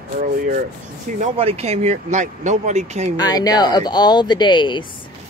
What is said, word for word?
earlier. See, nobody came here. Like nobody came here. I know. Of all the days.